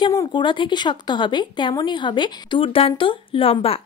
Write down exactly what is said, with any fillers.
যেমন গুঁড়া থেকে শক্ত হবে তেমনই হবে দুর্দান্ত লম্বা।